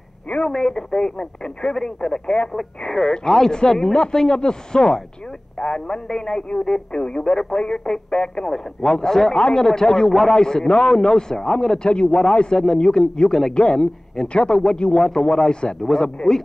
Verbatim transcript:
You made the statement contributing to the Catholic Church. I said nothing of the sort. You, on Monday night you did too. You better play your tape back and listen. Well, now, sir, I'm going to tell you what I said. No, no, sir. I'm going to tell you what I said, and then you can you can again interpret what you want from what I said. There was okay. a we.